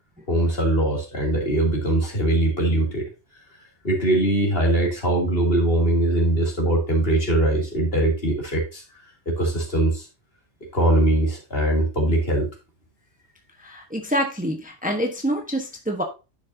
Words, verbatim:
Homes are lost, and the air becomes heavily polluted. It really highlights how global warming isn't just about temperature rise, it directly affects ecosystems, economies, and public health. Exactly. And it's not just the